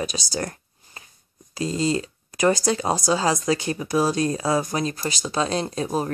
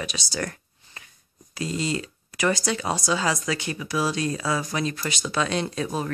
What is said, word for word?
register. The joystick also has the capability of when you push the button, it will